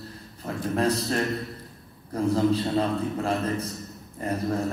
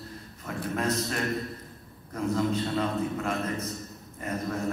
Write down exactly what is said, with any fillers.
for domestic consumption of the products as well